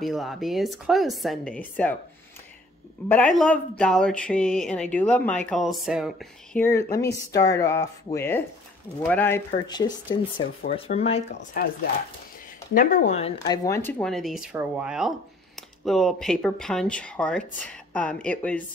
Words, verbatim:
Hobby Lobby is closed Sunday. So, but I love Dollar Tree and I do love Michael's. So here, let me start off with what I purchased and so forth from Michael's. How's that? Number one, I've wanted one of these for a while. Little paper punch hearts. Um, it was